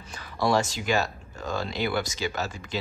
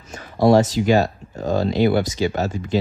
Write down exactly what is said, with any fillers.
unless you get uh, an eight web skip at the beginning.